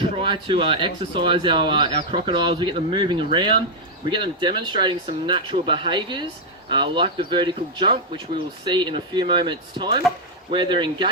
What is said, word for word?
Try to uh, exercise our, uh, our crocodiles. We get them moving around. We get them demonstrating some natural behaviours, uh, like the vertical jump, which we will see in a few moments' time, where they're engaged.